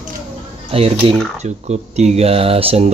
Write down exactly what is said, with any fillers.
Air dingin cukup tiga sendok